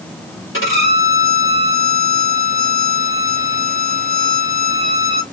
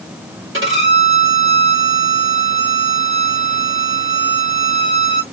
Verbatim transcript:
(no speech)